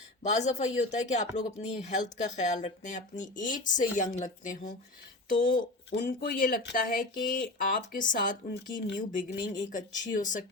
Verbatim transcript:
बाज़ दफ़ा ये होता है कि आप लोग अपनी हेल्थ का ख्याल रखते हैं, अपनी एज से यंग लगते हों, तो उनको ये लगता है कि आपके साथ उनकी न्यू बिगनिंग एक अच्छी हो सकती